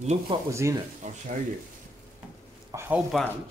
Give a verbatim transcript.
Look what was in it. I'll show you. A whole bunch